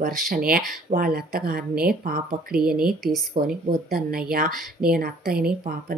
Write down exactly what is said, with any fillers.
వర్షనే వాళ్ళ అత్తగారిని పాప క్రియని తీసుకొని వద్దన్నయ్య నేను అత్తయ్యని పాపని